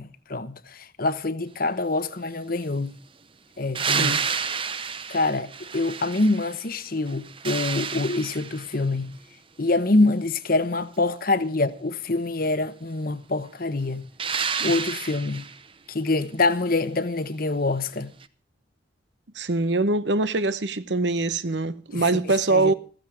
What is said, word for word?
Pronto. Ela foi indicada ao Oscar, mas não ganhou. É, cara, eu, a minha irmã assistiu o, o, esse outro filme. E a minha irmã disse que era uma porcaria. O filme era uma porcaria. O outro filme. Que ganha, da, mulher, da menina que ganhou o Oscar. Sim, eu não, eu não cheguei a assistir também esse, não. Mas o pessoal